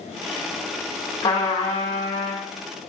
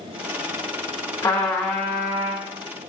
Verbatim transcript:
(no speech)